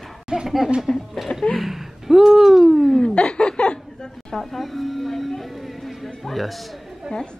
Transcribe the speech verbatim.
Woo! Shot time? Yes. Yes?